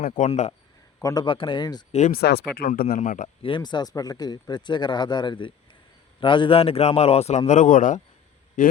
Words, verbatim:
కొండ కొండ పక్కన ఎయిమ్స్ ఎయిమ్స్ హాస్పిటల్ ఉంటుందన్నమాట. ఎయిమ్స్ హాస్పిటల్కి ప్రత్యేక రహదారి ఇది. రాజధాని గ్రామాల వాసులందరూ కూడా